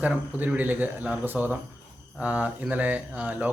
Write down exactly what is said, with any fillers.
നമസ്കാരം, പുതിയൊരു വീഡിയോയിലേക്ക് എല്ലാവർക്കും സ്വാഗതം. ഇന്നലെ ലോ